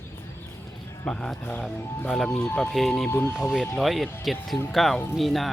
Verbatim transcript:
มหาทานบารมีประเพณีบุญพเวทร้อยเอ็ดเจ็ดถึงเก้ามีนา